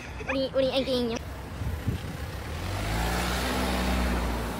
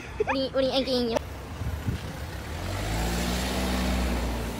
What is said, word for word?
우리 우리 애기인요.